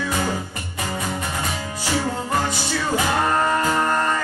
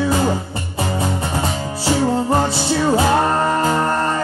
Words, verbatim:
She won't watch too hard.